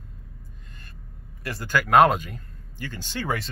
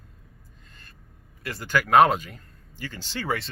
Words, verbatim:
is the technology. You can see racism